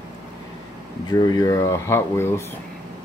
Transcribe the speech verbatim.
drill your uh, Hot Wheels